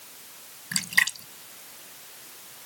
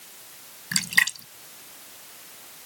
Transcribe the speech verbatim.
(no speech)